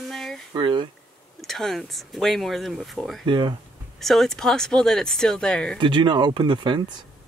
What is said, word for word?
in there. Really? Tons. Way more than before. Yeah. So it's possible that it's still there. Did you not open the fence?